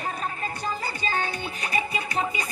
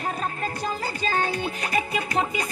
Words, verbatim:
चल जाई एक फोटी